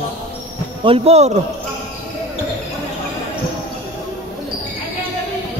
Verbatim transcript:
All four.